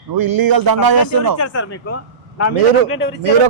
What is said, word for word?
నువ్వు ఇల్లీగల్ దందా చేస్తున్నావు. మీరు మీరు